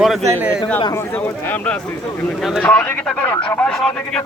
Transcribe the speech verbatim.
সহযোগিতা করুন, সবাই সহযোগিতা